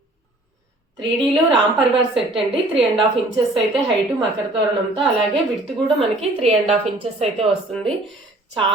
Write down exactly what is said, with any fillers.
Three డీలో Ram Parivar set అండి. Three and half inches అయితే హైట్ మకర తోరణంతో, అలాగే విడ్త్ కూడా మనకి త్రీ అండ్ హాఫ్ ఇంచెస్ అయితే వస్తుంది. చాలా